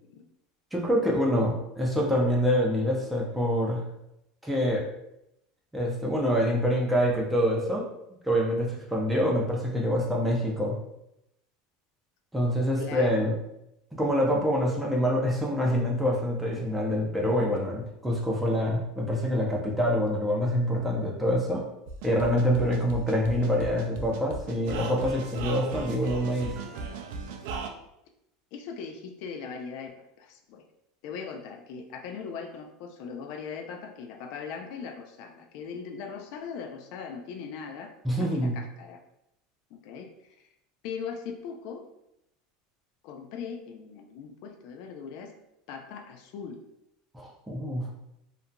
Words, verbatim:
Yo creo que uno, esto también debe venir a ser por que, este, bueno, el Imperio Incaico y todo eso, que obviamente se expandió, me parece que llegó hasta México. Entonces, Claro. este, como la papa, bueno, es un animal, es un alimento bastante tradicional del Perú y bueno, Cusco fue la, me parece que la capital o bueno, el lugar más importante de todo eso. Y realmente en Perú hay como tres mil variedades de papas y la papa se extendió bastante, igual un maíz. Eso que dijiste de la variedad de papas, bueno, te voy a contar que acá en Uruguay conozco solo dos variedades de papas, que es la papa blanca y la rosada, que de la rosada de rosada no tiene nada más que la cáscara, ¿ok? Pero hace poco compré en algún puesto de verduras papa azul. Uh,